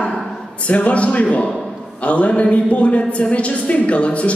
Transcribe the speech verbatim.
Це важливо, але, на мій погляд, це не частинка ланцюжка.